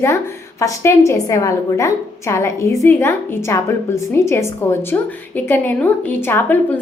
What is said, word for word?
ఇలా first time చేసేవాళ్ళు కూడా చాలా ఈజీగా ఈ చేపల పులుసుని చేసుకోవచ్చు. ఇక్కడ నేను ఈ చేపల పులుసు